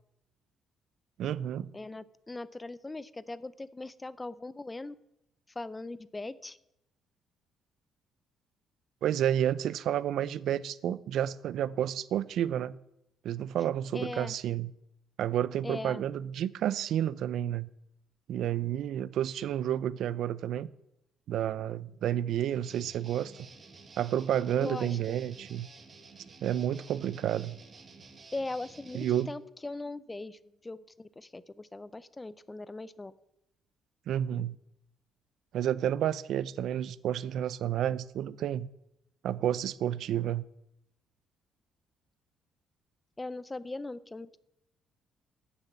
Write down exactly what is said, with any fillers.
Uhum. É nat- naturalizou mesmo, que até a Globo tem comercial Galvão Bueno falando de bet. Pois é, e antes eles falavam mais de bet, espor- de, as- de aposta esportiva, né? Eles não falavam sobre É, cassino. Agora tem é, propaganda de cassino também, né? E aí, eu tô assistindo um jogo aqui agora também, da, da N B A, não sei se você gosta. A propaganda tem gosto. bet, é muito complicado. É, assim, E muito eu, tempo que eu não vejo jogo de basquete. Eu gostava bastante quando era mais nova. uhum. Mas até no basquete, também nos esportes internacionais, tudo tem aposta esportiva. Eu não sabia não, porque eu